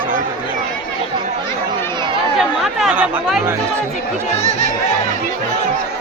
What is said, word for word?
আচ্ছা মাথা আচ্ছা মোবাইল